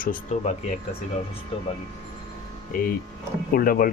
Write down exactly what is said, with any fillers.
সুস্থ, বাকি একটা ছিল অসুস্থ। বাকি এই উল্টা পাল্টা